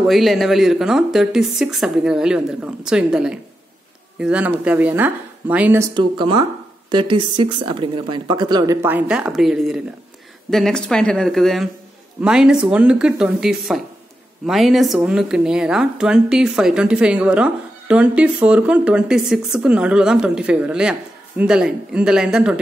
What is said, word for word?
ஒய்ல என்ன வேல்யூ இருக்கணும் thirty six அப்படிங்கிற வேல்யூ வந்திருக்கணும். ஸோ இந்த லைன் இதுதான் நமக்கு தேவையான minus two comma thirty six அப்படிங்கிற பாயிண்ட். பக்கத்தில் அப்படியே பாயிண்ட்டை அப்படியே எழுதிருங்க. த நெக்ஸ்ட் பாயிண்ட் என்ன இருக்குது மைனஸ் ஒன்னுக்கு டுவெண்ட்டி ஃபைவ் மைனஸ் ஒன்னுக்கு நேராக டுவெண்ட்டி ஃபைவ் டுவெண்ட்டி ஃபைவ் எங்கே வரும் டுவெண்ட்டி ஃபோருக்கும் டுவெண்ட்டி சிக்ஸுக்கும் நடுவில் தான் டுவெண்ட்டி ஃபைவ் வரும் இல்லையா. இந்த லைன் இந்த லைன் தான் டுவெண்ட்டி